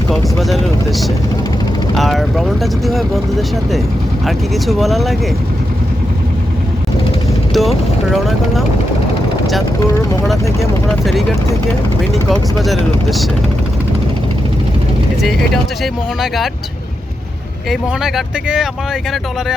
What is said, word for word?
কক্সবাজারের উদ্দেশ্যে। আর ভ্রমণটা যদি হয় বন্ধুদের সাথে, আর কি কিছু বলার লাগে? তো রওনা করলাম চাঁদপুর মোহনা থেকে, মোহনা ফেরিঘাট থেকে মিনি কক্সবাজারের উদ্দেশ্যে। যে এটা হচ্ছে সেই মোহনা ঘাট। এই মোহনা ঘাট থেকে আমরা এখানে ট্রলারে